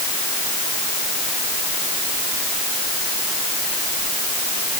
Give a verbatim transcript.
(no speech)